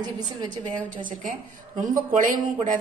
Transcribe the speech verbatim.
அஞ்சு விசில் வச்சு வேக வச்சு வச்சிருக்கேன். ரொம்ப குழையவும் கூடாது,